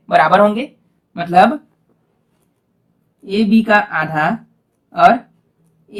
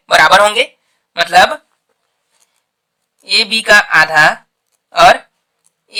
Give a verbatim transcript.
बराबर होंगे, मतलब ए बी का आधा और